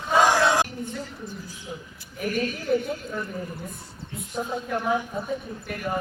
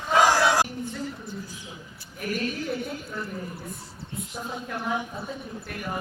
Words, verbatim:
Kavramımızın kurucusu, ebedi ve tek örneğimiz Mustafa Kemal Atatürk ve